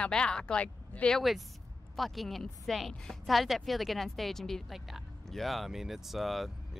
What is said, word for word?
back. Like, yeah. It was fucking insane. So how did that feel to get on stage and be like that? Yeah, I mean, it's, uh,